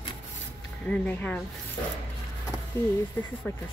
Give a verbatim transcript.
And then they have these. This is like a